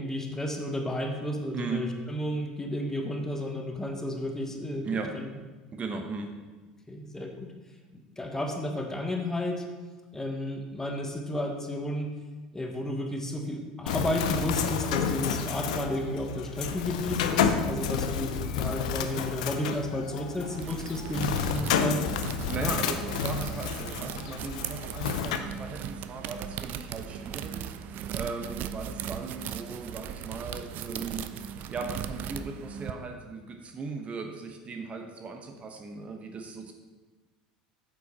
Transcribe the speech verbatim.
irgendwie stressen oder beeinflussen oder deine Mhm. Stimmung geht irgendwie runter, sondern du kannst das wirklich, äh, gut Ja, trennen. genau. Mhm. Okay, sehr gut. Ga gab's in der Vergangenheit, ähm, mal 'ne Situation, äh, wo du wirklich so viel arbeiten musstest, dass dir das Radfahren irgendwie auf der Strecke geblieben ist? Also, dass du dich halt quasi dein Hobby erst mal zurücksetzen musstest wegen dem Fahren? Na ja, also du hast es halt gesagt, nachdem ich noch angefangen bei F I S war, war das für mich halt schwierig, ähm, weil es dann so, sage ich mal, ähm, ja, man vom Biorhythmus her halt gezwungen wird, sich dem halt so anzupassen, ne, wie das so